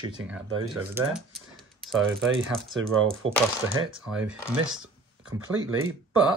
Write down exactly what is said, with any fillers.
shooting at those over there. So they have to roll four plus to hit. I missed completely, but